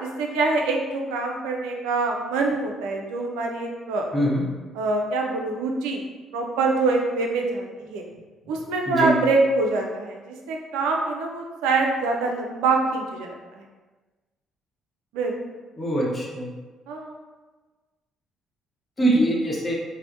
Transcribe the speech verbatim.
इससे क्या है एक जो काम करने का मन होता है, जो हमारी एक अ हुँ। अ, क्या बोलूँ रुचि प्रॉपर जो एक वे में जाती है, उसमें थोड़ा जी। ब्रेक हो जाता है, जिससे काम है ना वो शायद ज़्यादा लंबा खींच जाता है। बिल्कुल। ओह! अच्छा। हाँ। तो ये जैसे